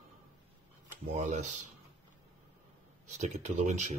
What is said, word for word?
more or less stick it to the windshield.